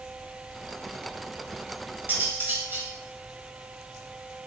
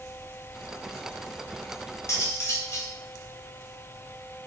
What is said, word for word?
(no speech)